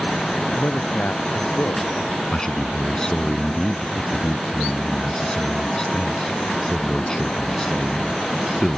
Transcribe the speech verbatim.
Weathercraft is good. I should be very sorry indeed to put the Greek in an unnecessary expense, said Lord Chiltern slowly. Still,